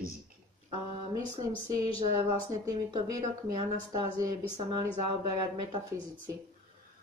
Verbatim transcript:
fyziky. A myslím si, že vlastne týmito výrokmi Anastázie by sa mali zaoberať metafyzici.